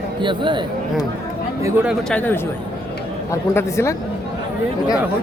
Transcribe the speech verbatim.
কি আছে? হ্যাঁ এই গোটা চাহিদা বেশি ভাই। আর কোনটা দিছিলেন?